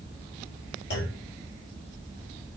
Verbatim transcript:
(no speech)